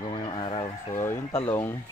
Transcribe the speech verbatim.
Ngayong araw. So yung talong